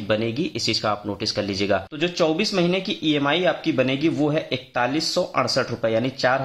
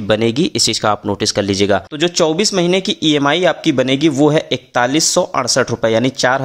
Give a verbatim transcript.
बनेगी, इस चीज का आप नोटिस कर लीजिएगा। तो जो चौबीस महीने की ई एम आई आपकी बनेगी वो है इकतालीस सौ अड़सठ रुपए यानी चार